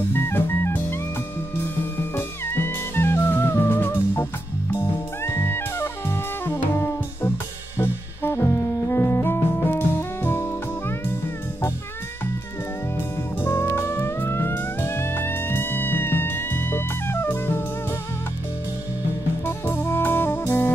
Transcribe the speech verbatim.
(no speech)